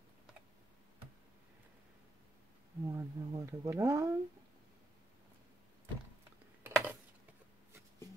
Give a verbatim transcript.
Voilà, voilà, voilà.